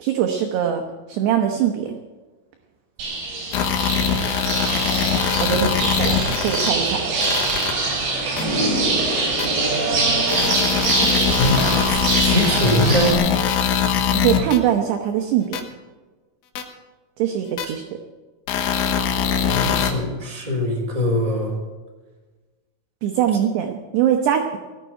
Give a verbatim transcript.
题主是个什么样的性别？我们可以看一看。可以判断一下他的性别，这是一个提示。是一个比较明显，因为家